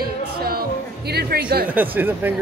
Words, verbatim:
So he did pretty good. See the finger?